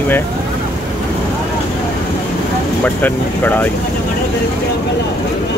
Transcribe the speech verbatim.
Mutton कढ़ाई।